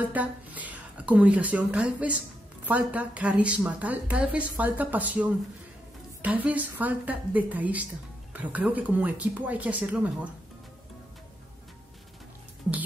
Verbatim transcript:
Falta comunicación, tal vez falta carisma, tal, tal vez falta pasión, tal vez falta detallista, pero creo que como equipo hay que hacerlo mejor.